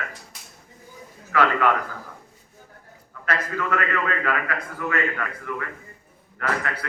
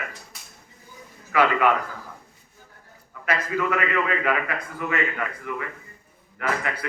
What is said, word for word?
उसका अधिकार है सरकार। अब टैक्स भी दो तरह के हो गए, डायरेक्ट टैक्सेस हो गए, इनडायरेक्ट टैक्सेस हो गए। Direct taxes